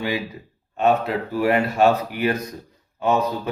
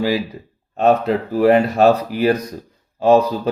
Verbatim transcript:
made after two and a half years of super